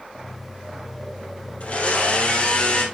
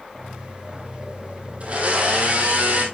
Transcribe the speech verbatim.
(no speech)